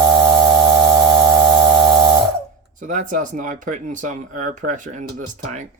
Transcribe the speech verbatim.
So that's us now putting some air pressure into this tank.